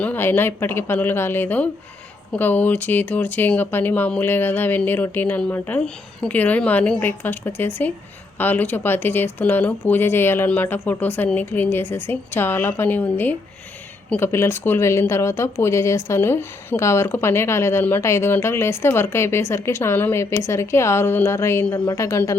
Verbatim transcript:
అయినా ఇప్పటికీ పనులు కాలేదు. ఇంకా ఊడ్చి తూడ్చి ఇంకా పని మామూలే కదా, అవన్నీ రొటీన్ అనమాట. ఇంక ఈరోజు మార్నింగ్ బ్రేక్ఫాస్ట్కి వచ్చేసి ఆలు చపాతీ చేస్తున్నాను. పూజ చేయాలన్నమాట, ఫొటోస్ అన్నీ క్లీన్ చేసేసి చాలా పని ఉంది. ఇంకా పిల్లలు స్కూల్ వెళ్ళిన తర్వాత పూజ చేస్తాను. ఇంకా ఆ వరకు పనే కాలేదన్నమాట. ఐదు గంటలకు లేస్తే వర్క్ అయిపోయేసరికి స్నానం అయిపోయేసరికి ఆరున్నర అయిందనమాట. గంట